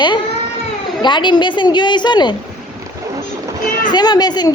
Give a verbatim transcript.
હે ગાડીમાં બેસીને ગયો છો ને? શેમાં બેસીને